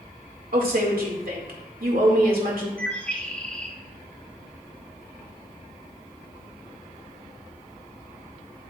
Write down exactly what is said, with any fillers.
Oh, say what you think. You owe me as much as...